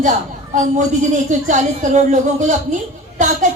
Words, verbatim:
और मोदी जी ने एक सौ चालीस करोड़ लोगों को अपनी ताकत